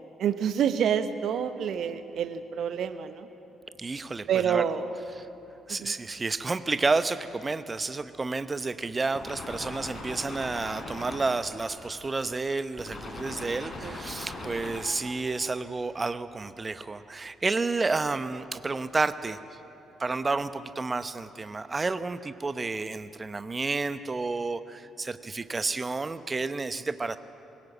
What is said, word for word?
Entonces ya es doble el problema, ¿no? Híjole, pues la ver Pero sí ujú. sí sí, es complicado eso que comentas eso que comentas de que ya otras personas empiezan a tomar las las posturas de él, las actitudes de él, pues sí es algo algo complejo. Él, am, preguntarte, para andar un poquito más en tema, ¿hay algún tipo de entrenamiento, certificación que él necesite para